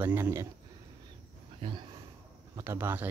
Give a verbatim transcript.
Ganyan yan. Ayan. Mataba sa